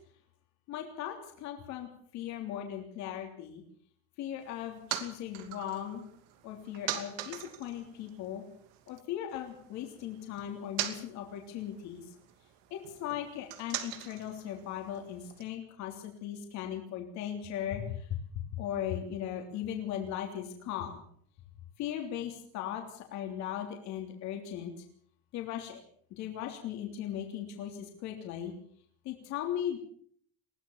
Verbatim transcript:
My thoughts come from fear more than clarity. Fear of choosing wrong, or fear of disappointing people, or fear of wasting time or missing opportunities. It's like an internal survival instinct constantly scanning for danger or, you know, even when life is calm. Fear based thoughts are loud and urgent. They rush, they rush me into making choices quickly. They tell me